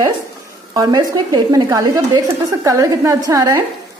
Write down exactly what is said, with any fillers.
और मैं इसको एक प्लेट में निकाल ली। जब देख सकते हो इसका कलर कितना अच्छा आ रहा है।